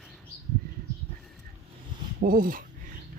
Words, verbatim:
โอ้